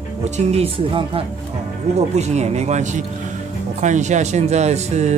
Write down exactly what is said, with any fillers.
我尽力试看看哦，如果不行也没关系。我看一下，现在是